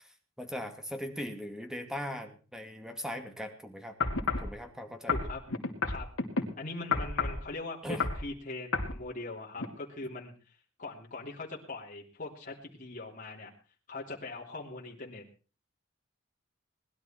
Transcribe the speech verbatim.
มาจากสถิติหรือ Data ในเว็บไซต์เหมือนกันถูกไหมครับถูกไหมครับความเข้าใจถูกครับครับอันนี้มันมันมันเขาเรียกว่าเป็น pre-train โมเดลอะครับก็คือมันก่อนก่อนที่เขาจะปล่อยพวก ChatGPT ออกมาเนี่ยเขาจะไปเอาข้อมูลในอินเทอร์เน็ต